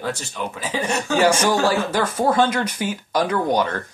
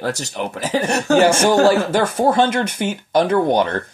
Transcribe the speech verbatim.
let's just open it. Yeah, so, like, they're four hundred feet underwater.